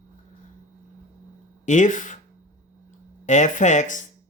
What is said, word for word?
if f(x)